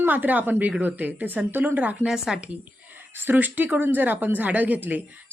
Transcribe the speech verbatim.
मात्र आपण बिघडवते. ते संतुलन राखण्यासाठी सृष्टीकडून जर आपण झाडं घेतले,